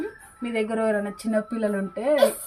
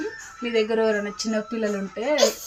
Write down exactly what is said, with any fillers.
మీ దగ్గర ఎవరైనా చిన్నపిల్లలు ఉంటే